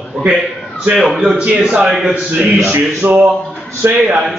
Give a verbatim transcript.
OK， 所以我们就介绍一个词义学说，虽然